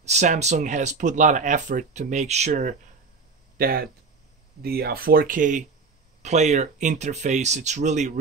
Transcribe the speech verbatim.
Samsung has put a lot of effort to make sure that the uh, four K player interface, it's really